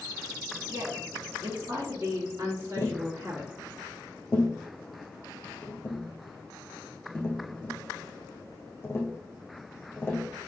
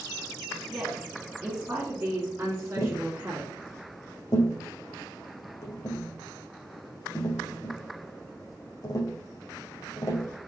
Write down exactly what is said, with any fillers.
Yes, in spite of these unsociable traits,